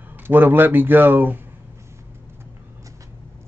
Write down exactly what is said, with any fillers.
would have let me go.